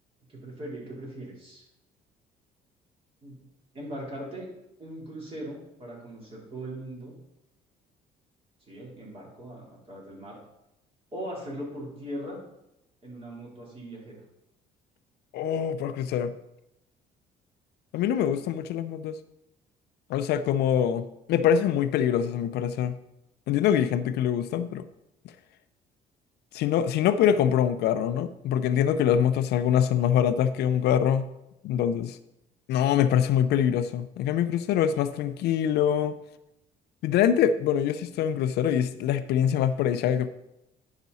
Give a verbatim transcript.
¿Qué preferir, qué prefieres? ¿Embarcarte en un crucero para conocer todo el mundo? ¿Sí? En barco a, a través del mar. ¿O hacerlo por tierra en una moto así viajera? Oh, por crucero. A mí no me gustan mucho las motos. O sea, como... Me parecen muy peligrosas a mi parecer. Entiendo que hay gente que le gustan, pero... Si no, si no pudiera comprar un carro, ¿no? Porque entiendo que las motos algunas son más baratas que un carro. Entonces... No, me parece muy peligroso. En cambio, un crucero es más tranquilo. Literalmente, bueno, yo sí estoy en un crucero y es la experiencia más paradisíaca que